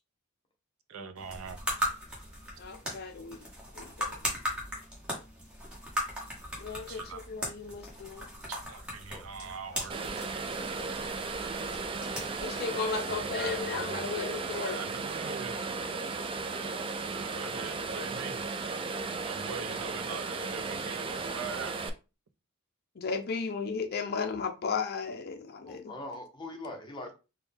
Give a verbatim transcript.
Är det bara här? Ja, där är de. Jag tycker att det var måste nå. Nu ska vi komma på fem andra minuter. J B, when you hit that money, my boy. Oh, who he like? He like